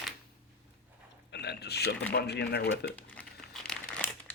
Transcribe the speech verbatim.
And then just shove the bungee in there with it.